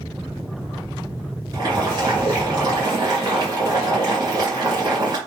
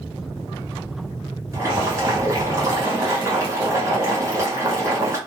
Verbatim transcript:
(no speech)